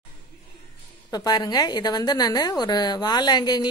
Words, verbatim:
இப்போ பாருங்க, இதை வந்து நான் ஒரு வால் ஹேங்கிங்